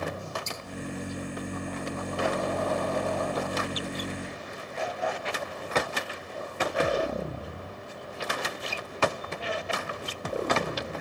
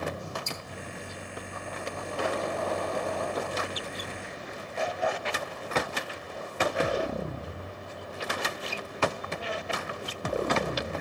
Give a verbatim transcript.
(no speech)